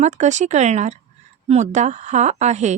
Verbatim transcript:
मत कशी कळणार? मुद्दा हा आहे